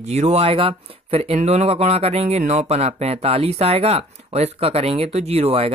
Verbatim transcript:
Zero आएगा। फिर इन दोनों का गुणा करेंगे, नौ पना पैंतालीस आएगा और इसका करेंगे तो जीरो आएगा।